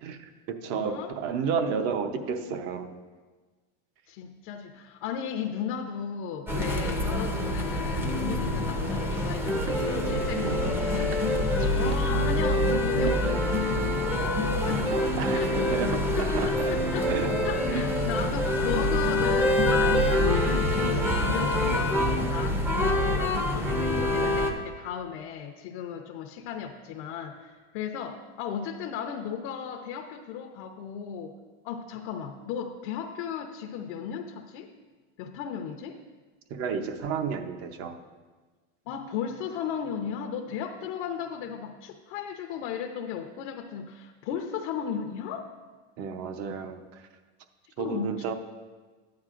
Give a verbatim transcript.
그쵸. 어? 안 좋아하는 여자가 어디 있겠어요. 진짜 지 아니 이 누나도 왜 결혼하면은 재밌는 남자를 좋아했냐고 실제로 전혀 동경도 나도 너도 너 좋아하는 여자를 나한테 얘기를 해줄게 다음에 지금은 좀 시간이 없지만 그래서 아 어쨌든 나는 너가 대학교 들어가고 아 잠깐만 너 대학교 지금 몇 년 차지? 몇 학년이지? 제가 이제 삼 학년이 되죠. 아, 벌써 삼 학년이야? 너 대학 들어간다고 내가 막 축하해주고 막 이랬던 게 엊그제 같은, 벌써 삼 학년이야? 네, 맞아요. 저도 진짜, 진짜